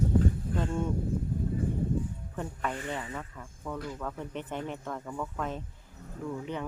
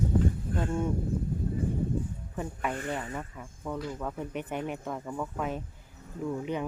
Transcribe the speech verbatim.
เพิ่นเพิ่นไปแล้วเนาะค่ะบ่รู้ว่าเพิ่นไปไสแม่ต่อยก็บ่ค่อยรู้เรื่อง